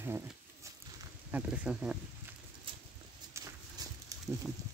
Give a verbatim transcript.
Nah, terus